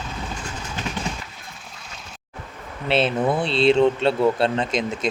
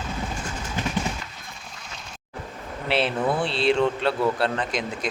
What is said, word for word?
నేను ఈ రూట్లో గోకర్ణకి ఎందుకు